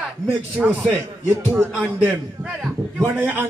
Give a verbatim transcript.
Make sure say you two and them. One of your